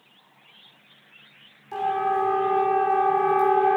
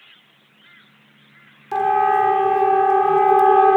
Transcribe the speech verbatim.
(no speech)